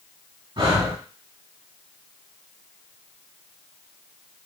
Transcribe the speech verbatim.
(no speech)